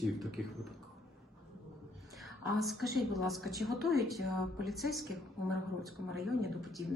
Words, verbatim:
в таких випадках. А скажіть, будь ласка, чи готують поліцейських у Миргородському районі до подібних?